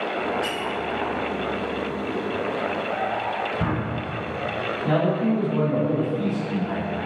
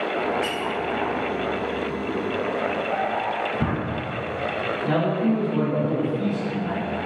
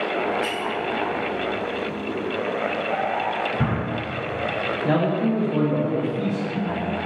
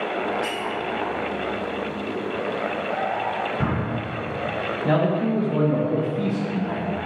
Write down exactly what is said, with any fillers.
Now the king was going to hold a feast tonight.